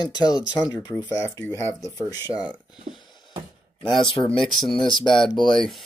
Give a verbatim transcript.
can't tell it's one hundred proof after you have the first shot. And as for mixing this bad boy,